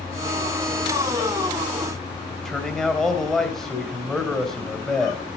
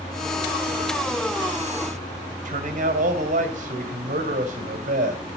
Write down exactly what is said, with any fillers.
Turning out all the lights so you can murder us in our bed.